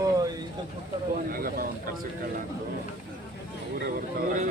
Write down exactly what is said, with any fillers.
ಇದು